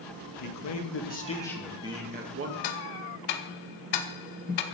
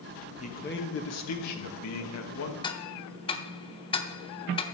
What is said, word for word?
He claimed the distinction of being at one